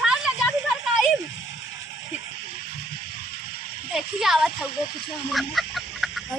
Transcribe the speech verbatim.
देखिए आवत है वो कुछ